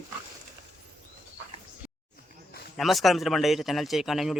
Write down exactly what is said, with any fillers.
नमस्कार मित्रमंडळी, चॅनलचे एका नवीन